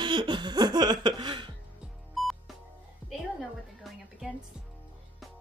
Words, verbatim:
They don't know what they're going up against.